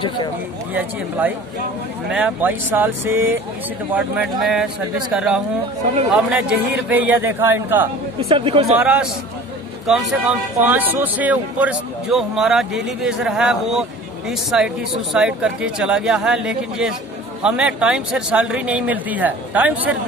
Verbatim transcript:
D H E employ, मैं बाईस साल से इसी डिपार्टमेंट में सर्विस कर रहा हूँ। हमने जहीर पे यह देखा इनका हमारा कम से कम पाँच सौ से ऊपर जो हमारा डेली वेजर है वो इस साइड की सुसाइड करके चला गया है, लेकिन ये हमें टाइम से सैलरी नहीं मिलती है। टाइम से